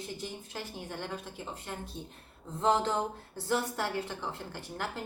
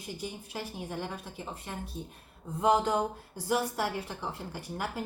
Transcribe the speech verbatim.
Dzień wcześniej zalewasz takie owsianki wodą, zostawiasz, taka owsianka Ci napędzi